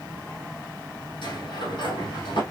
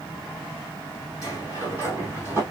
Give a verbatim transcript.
you.